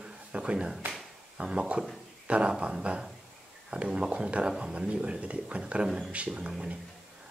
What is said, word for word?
ꯑꯩꯈꯣꯏꯅ ꯃꯈꯨꯠ ꯇꯔꯥ ꯄꯥꯟꯕ ꯑꯗꯨꯒ ꯃꯈꯣꯡ ꯇꯔꯥ ꯄꯥꯟꯕ ꯃꯤ ꯑꯣꯏꯔꯒꯗꯤ ꯑꯩꯈꯣꯏꯅ ꯀꯔꯝꯅ ꯅꯨꯡꯁꯤꯕ ꯉꯝꯒꯅꯤ